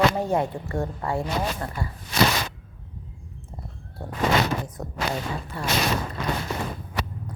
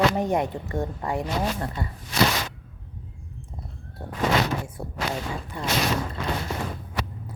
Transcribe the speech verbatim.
ก็ไม่ใหญ่จนเกินไปเนาะนะคะส่วนท่านไหนสนใจทักทายนะคะ